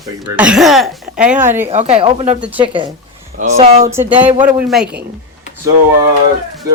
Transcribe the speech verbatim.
Thank you very much. Hey, honey. Okay, open up the chicken. Oh, so okay. Today, what are we making? So, uh...